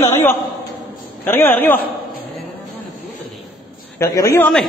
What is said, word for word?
ഇറങ്ങി വാ ഇറങ്ങി വാ ഇറങ്ങി വാ ഇറങ്ങി വന്നേ